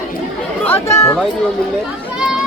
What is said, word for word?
Kolay diyor millet.